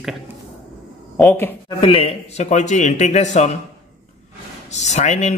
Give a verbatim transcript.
okay okay से कही integration sign in